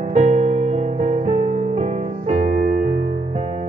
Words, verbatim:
(no speech)